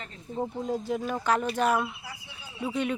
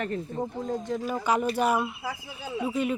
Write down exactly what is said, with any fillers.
গোপুলের জন্য কালো জাম লুকিয়ে